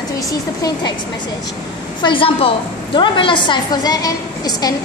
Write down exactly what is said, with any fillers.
to receive the plain text message. For example, Dorabella ciphers and is an